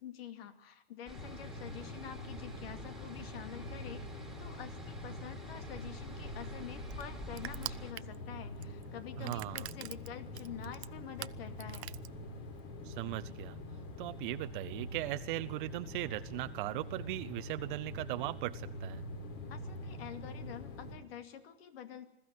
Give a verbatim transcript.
जी हाँ, दरअसल जब सजेशन आपकी जिज्ञासा को भी शामिल करे, तो असली पसंद और सजेशन के असर में फर्क करना मुश्किल हो सकता है। कभी-कभी खुद हाँ, से विकल्प चुनना इसमें मदद करता है। समझ गया। तो आप ये बताइए, क्या ऐसे एल्गोरिदम से रचनाकारों पर भी विषय बदलने का दबाव पड़ सकता है? असल में एल्गोरिदम अगर दर्शकों की बदल